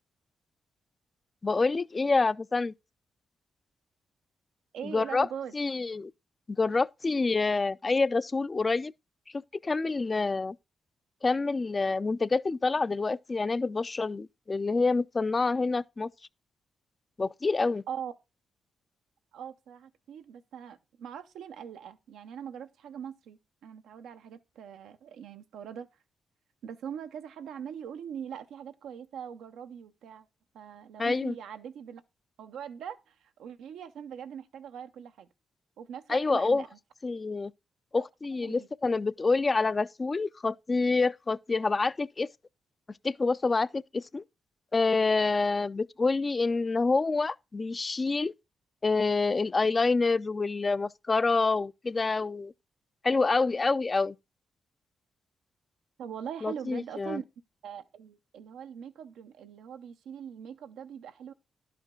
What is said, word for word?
بقولك ايه يا بسنت؟ ايه إيه الاخبار؟ جربتي جربتي آه، اي غسول قريب؟ شفتي كم ال كم المنتجات اللي طالعه دلوقتي لعناية بالبشرة اللي هي متصنعه هنا في مصر، بقوا كتير قوي. اه اه بصراحه كتير، بس انا ما اعرفش ليه مقلقه. يعني انا ما جربتش حاجه مصري، انا متعوده على حاجات آه، يعني مستورده. بس هما كذا حد عمال يقول ان لا، في حاجات كويسه وجربي وبتاع. فلو ايوه، انتي عديتي بالموضوع ده قولي لي، عشان بجد محتاجه اغير كل حاجه، وفي نفس الوقت ايوه، مقلقه. اختي اختي قولي. لسه كانت بتقولي على غسول خطير خطير، هبعتلك اسم. افتكره بس ابعتلك اسمه. آه بتقولي ان هو بيشيل آه الايلاينر والماسكارا وكده، وحلو قوي قوي قوي. طب والله حلو بجد لطيف يعني. اصلا. آه، ال- اللي هو الميك اب، اللي هو بيشيل الميك اب ده بيبقى حلو.